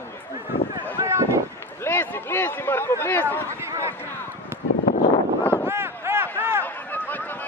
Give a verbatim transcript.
Близі, близі, Марко, близі!